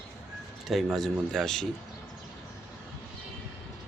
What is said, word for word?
তাই মাঝে মধ্যে আসি।